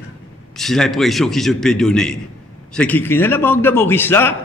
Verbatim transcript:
C'est l'impression qu'ils se peut donner. C'est qui écrit la banque de Maurice là.